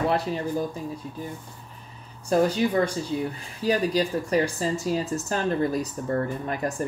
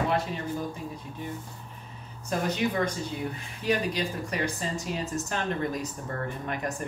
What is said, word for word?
watching every little thing that you do. So it's you versus you. You have the gift of clairsentience. It's time to release the burden. Like I said,